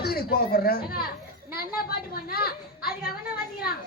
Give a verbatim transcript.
நீ கோவப்படுற நான் என்ன பாட்டு பண்ணா அதுக்கு அவன் தான் வச்சிக்கிறான்